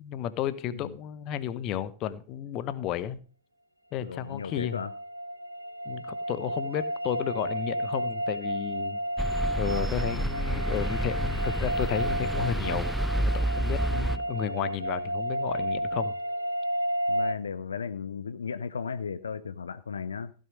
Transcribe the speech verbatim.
Nhưng mà tôi thì tôi cũng hay đi uống nhiều, tuần cũng bốn năm buổi ấy. Thế là chắc có Nhiều khi phết mà. tôi cũng không biết tôi có được gọi là nghiện không, tại vì ờ, tôi thấy ờ, như thế, thực ra tôi thấy như thế cũng hơi nhiều. Tôi cũng không biết, người ngoài nhìn vào thì không biết gọi là nghiện không. Mà để với lại giữ nghiện hay không ấy thì để tôi thử hỏi bạn câu này nhá.